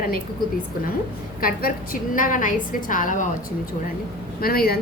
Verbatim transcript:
Neck తీసుకున్నాము. Cut work చిన్నగా నైస్గా చాలా బాగా వచ్చింది చూడండి. మనం ఇదంతా